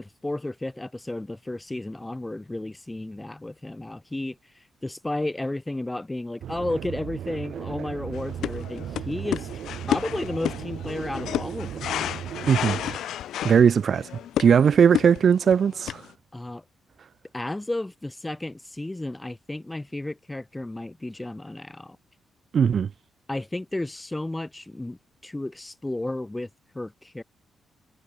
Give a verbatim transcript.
fourth or fifth episode of the first season onward, really seeing that with him, how he, despite everything about being like, oh, look at everything, all my rewards and everything, he is probably the most team player out of all of them. Mm-hmm. Very surprising. Do you have a favorite character in Severance? Uh, as of the second season, I think my favorite character might be Gemma now. Mm-hmm. I think there's so much to explore with her character